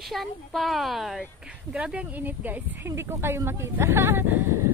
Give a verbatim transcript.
Ocean Park. Grabe ang init guys. Hindi ko kayo makita.